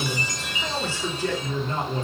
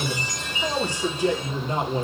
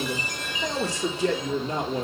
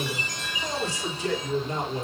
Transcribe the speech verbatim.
I always forget you would not want